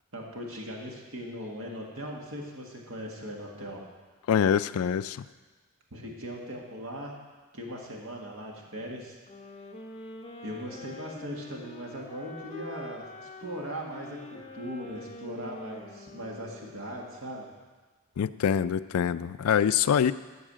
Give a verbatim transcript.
para Portugal, fiquei no Enotel, não sei se você conhece o Enotel. Conheço, conheço. Fiquei um tempo lá, fiquei uma semana lá de férias. Eu gostei bastante também, mas agora eu queria explorar mais a cultura, explorar mais, mais a cidade, sabe? Entendo, entendo. É isso aí.